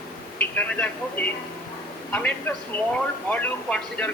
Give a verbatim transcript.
এখানে দেখো যে আমি একটা স্মল ভলিউম কনসিডার